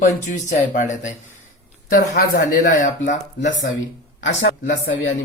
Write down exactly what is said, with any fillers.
पंचवीस चाय पाण्यात आहे. तर हा झालेला आहे आपला लसावी. अशा लसावी आणि